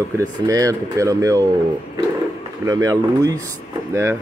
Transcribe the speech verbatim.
Meu crescimento, pelo meu, pela minha luz, né?